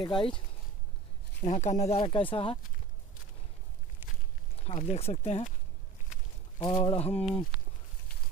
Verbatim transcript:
Guys यहाँ का नज़ारा कैसा है आप देख सकते हैं। और हम